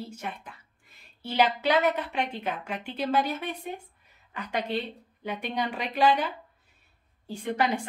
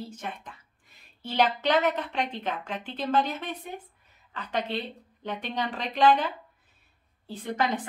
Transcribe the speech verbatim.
y ya está. Y la clave acá es practicar. Practiquen varias veces hasta que la tengan re clara y sepan exactamente